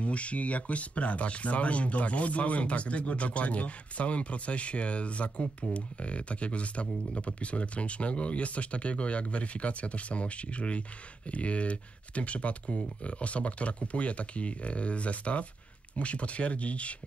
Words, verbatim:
musi jakoś sprawdzić, tak, na całym, bazie dowodu tak, całym, tak, tego, dokładnie. Czego? W całym procesie zakupu y, takiego zestawu do podpisu elektronicznego jest coś takiego jak weryfikacja tożsamości, czyli y, w tym przypadku y, osoba, która kupuje taki y, zestaw, musi potwierdzić